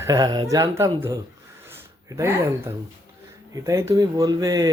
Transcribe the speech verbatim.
জানতাম তো, এটাই জানতাম, এটাই তুমি বলবে।